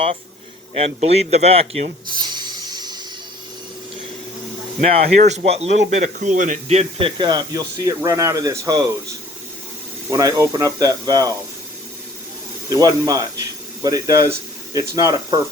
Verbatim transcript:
off and bleed the vacuum. Now here's what little bit of coolant it did pick up. You'll see it run out of this hose when I open up that valve. It wasn't much, but it does, it's not a perfect